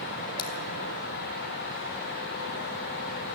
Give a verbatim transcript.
(no speech)